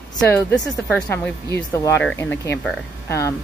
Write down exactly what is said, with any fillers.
So this is the first time we've used the water in the camper. Um,